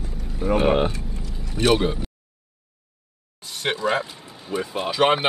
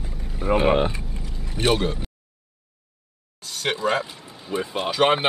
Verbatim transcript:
Yoga. Uh, yoga. Sit wrap with uh, dry nut.